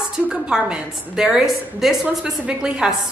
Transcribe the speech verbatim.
Two compartments. There is, this one specifically has